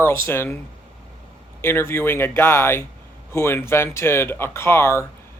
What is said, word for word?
Carlson interviewing a guy who invented a car